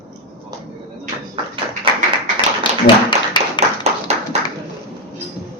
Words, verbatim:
Yeah.